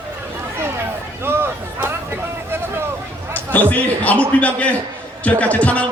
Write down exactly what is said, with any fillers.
Terima kasih, Amut Bimangke, Jakarta Tanang.